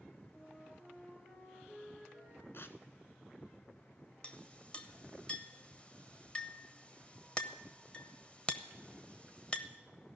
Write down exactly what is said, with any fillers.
(no speech)